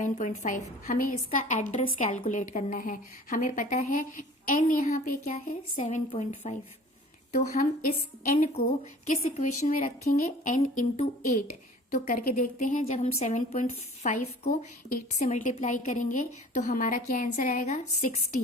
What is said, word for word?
Nine point five, हमें इसका address calculate करना है। हमें पता है n यहाँ पे क्या है सेवन पॉइंट फाइव, तो हम इस n को किस इक्वेशन में रखेंगे n इंटू एट। तो करके देखते हैं, जब हम सेवन पॉइंट फाइव को एट से मल्टीप्लाई करेंगे तो हमारा क्या आंसर आएगा सिक्सटी।